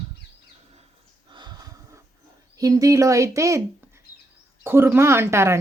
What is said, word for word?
హిందీలో అయితే ఖుర్మా అంటారండి.